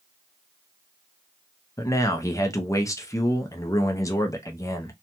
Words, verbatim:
But now he had to waste fuel and ruin his orbit again.